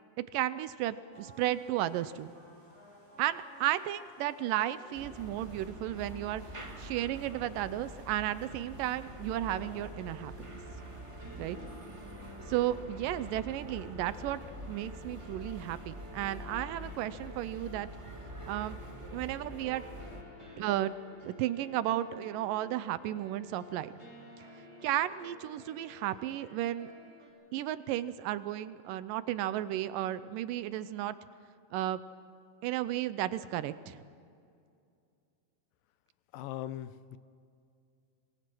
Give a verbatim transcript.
it can be stre- spread to others too. And I think that life feels more beautiful when you are sharing it with others and at the same time you are having your inner happiness, right? So, yes, definitely, that's what makes me truly happy. And I have a question for you that um, whenever we are uh, thinking about you know all the happy moments of life, can we choose to be happy when even things are going uh, not in our way, or maybe it is not uh, in a way that is correct? Um,